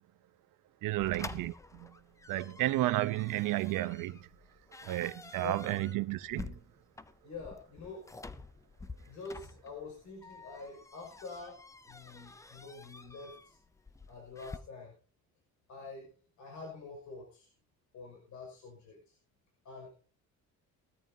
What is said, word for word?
You know, like uh, like anyone having any idea on it? Uh, have anything to say? Yeah, you know, just I was thinking I after we you know we left at the last time, I I had more thoughts on that subject, and